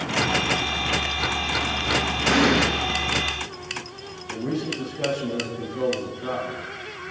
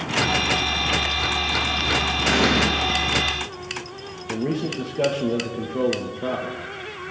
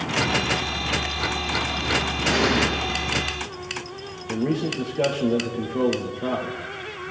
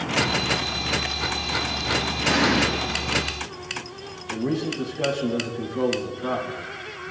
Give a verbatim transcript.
In recent discussion of the controls of traffic,